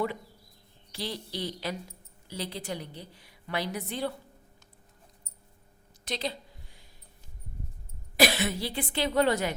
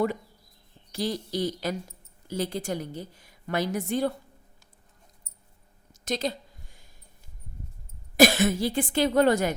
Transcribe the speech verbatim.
Mode के A N लेके चलेंगे माइनस ज़ीरो, ठीक है। ये किसके इक्वल हो जाएगा?